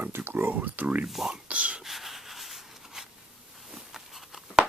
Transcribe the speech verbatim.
Time to grow three months.